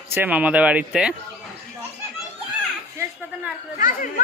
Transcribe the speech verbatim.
মামাদের বাড়িতে।